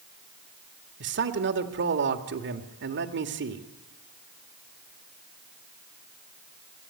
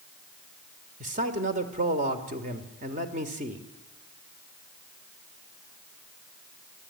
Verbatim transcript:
Recite another prologue to him and let me see.